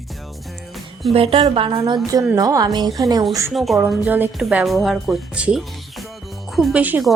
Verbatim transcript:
Batter বানানোর জন্য আমি এখানে উষ্ণ গরম জল একটু ব্যবহার করছি। খুব বেশি